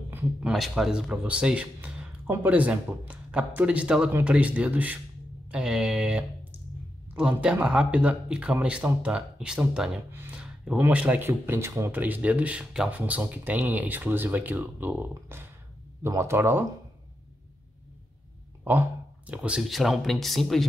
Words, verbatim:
mais clareza para vocês, como por exemplo, captura de tela com três dedos, é, lanterna rápida e câmera instantânea. Eu vou mostrar aqui o print com três dedos, que é uma função que tem, é exclusiva aqui do, do Motorola. Ó, eu consigo tirar um print simples